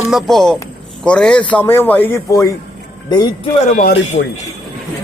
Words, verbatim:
വന്നപ്പോ കുറെ സമയം വൈകിപ്പോയി, ഡേറ്റ് വരെ മാറിപ്പോയി.